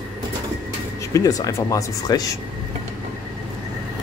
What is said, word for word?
Ich bin jetzt einfach mal so frech